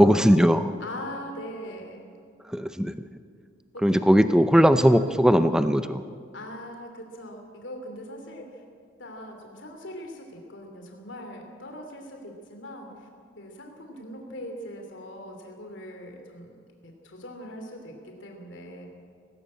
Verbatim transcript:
거거든요. 아 네. 네네. 그럼 이제 거기 또 홀랑 서먹 속아 넘어가는 거죠. 아 그쵸. 이거 근데 사실 진짜 좀 상술일 수도 있거든요. 정말 떨어질 수도 있지만 그 상품 등록 페이지에서 재고를 좀 이렇게 조정을 할 수도 있기 때문에